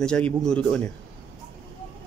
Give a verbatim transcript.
Kena cari bunga tu kat mana?